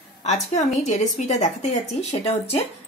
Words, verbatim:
আজকে আমি যে রেসিপিটা দেখাতে যাচ্ছি সেটা হচ্ছে